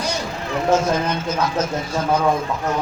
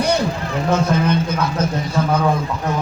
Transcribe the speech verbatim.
Siyempre, sa mga kinakda dyan sa Marol, pakiwa